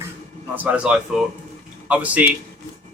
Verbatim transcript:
not as bad as I thought. Obviously,